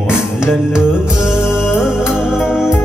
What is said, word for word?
một lần nữa